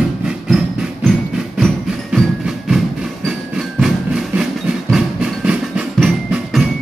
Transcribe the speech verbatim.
(no speech)